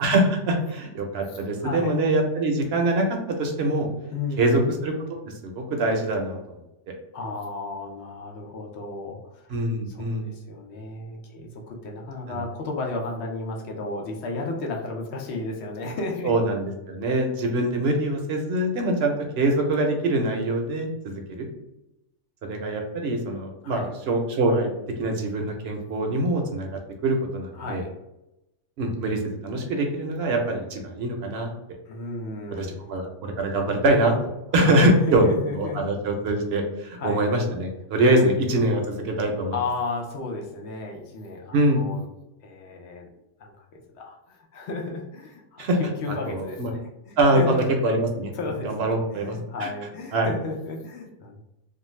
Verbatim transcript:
良かったです。ではい。もね、やっぱり時間がなかったとしても、うん。継続することってすごく大事だなと思って。ああ、なるほど。うんうん。そうですよね。継続ってなかなか言葉では簡単に言いますけど、実際やるってなったら難しいですよね。そうなんですよね。自分で無理をせず、でもちゃんと継続ができる内容で続ける。それがやっぱりその、まあ、はい。しょ将来的な自分の健康にもつながってくることなのはい。で、うん、無理せず楽しくできるのがやっぱり一番いいのかなって、うーん。私ここはこれから頑張りたいなと、今日のこのお話を通じてはい。思いましたね。とりあえずいちねんは続けたいと思います。ああ、そうですね。いちねん、あうん。と、ええ、何ヶ月だ。きゅうきゅうかげつあと、まですね。ああ、まだ結構ありますね。うん、頑張ろうと思います。はい。はい。なん